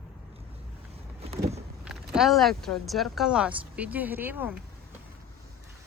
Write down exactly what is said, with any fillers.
Електродзеркала з підігрівом.